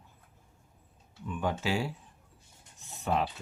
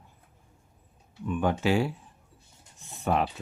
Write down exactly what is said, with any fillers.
बटे सात।